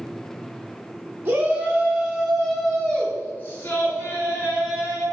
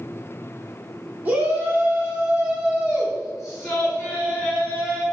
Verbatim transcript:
Woo! So good!